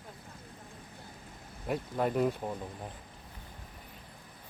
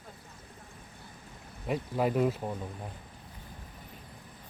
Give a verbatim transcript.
Đấy, lại đứng sổ lồng này.